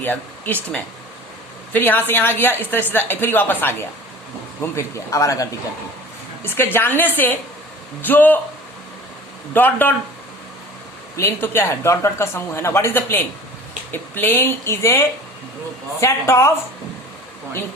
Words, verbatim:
East में, फिर यहाँ से यहाँ गया, इस तरह से फिर वापस आ गया घूम फिर के आवारागर्दी करके। इसके जानने से जो डॉट डॉट प्लेन तो क्या है, डॉट डॉट का समूह है ना। What is the plane? A plane is a set of